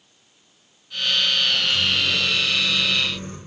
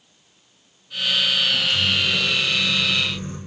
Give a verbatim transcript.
(no speech)